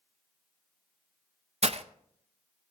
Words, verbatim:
(no speech)